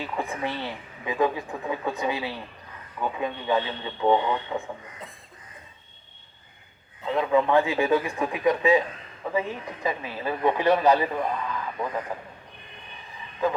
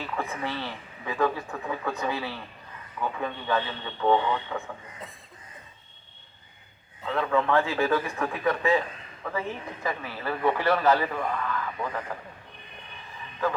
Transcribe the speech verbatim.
कुछ नहीं है, वेदों की स्तुति भी कुछ भी नहीं है, गोपियों की गाली मुझे बहुत पसंद है। अगर ब्रह्मा जी वेदों की स्तुति करते मतलब यही ठीक ठाक नहीं है, लेकिन गोपी लोगों ने गाली तो बहुत अच्छा लगा।